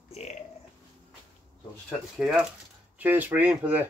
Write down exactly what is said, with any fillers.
Yeah. So I'll just take the key out. Chain spring in for the